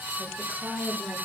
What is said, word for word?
With the quiet like